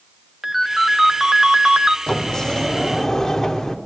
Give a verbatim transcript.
(no speech)